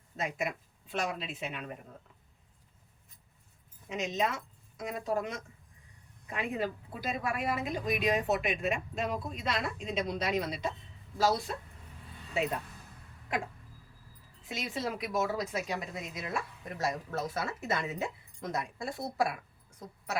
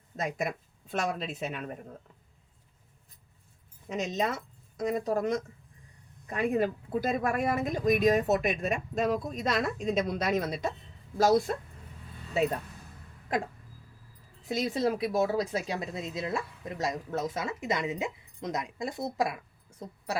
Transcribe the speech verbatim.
ഇതാ ഇത്തരം ഫ്ലവറിൻ്റെ ഡിസൈനാണ് വരുന്നത്. ഞാൻ എല്ലാം അങ്ങനെ തുറന്ന് കാണിക്കുന്നില്ല. കൂട്ടുകാർ പറയുകയാണെങ്കിൽ വീഡിയോയെ ഫോട്ടോ എടുത്ത് തരാം. ഇതാ നോക്കൂ, ഇതാണ് ഇതിൻ്റെ മുന്താണി വന്നിട്ട്. ബ്ലൗസ് ഇതാ ഇതാ കണ്ടോ, സ്ലീവ്സിൽ നമുക്ക് ഈ ബോർഡർ വെച്ച് തയ്ക്കാൻ പറ്റുന്ന രീതിയിലുള്ള ഒരു ബ്ലൗസാണ്. ഇതാണ് ഇതിൻ്റെ മുന്താണി. നല്ല സൂപ്പറാണ്, സൂപ്പറാണ്.